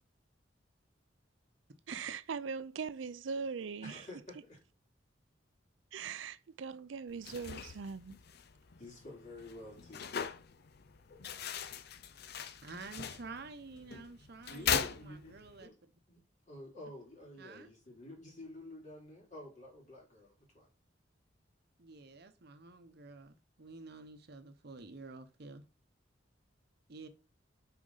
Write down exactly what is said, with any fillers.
Ameongea vizuri. Kaongea vizuri sana. You spoke very well too. I'm trying, I'm trying. My girl at the... Oh, oh, oh yeah. Huh? You see, you see Lulu down there? Oh, black, oh, black girl. Which one? Yeah, that's my homegirl. We known each other for a year off here. Yeah.